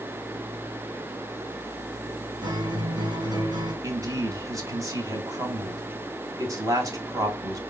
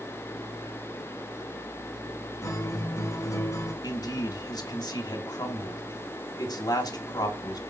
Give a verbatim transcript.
Indeed, his conceit had crumbled. Its last prop was